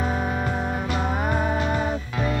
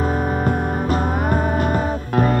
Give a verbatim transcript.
(no speech)